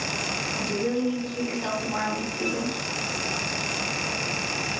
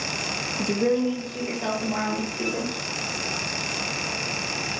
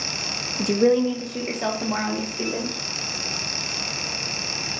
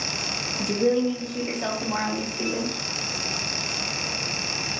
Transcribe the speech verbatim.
Did you really need to shoot yourself tomorrow, you stupid?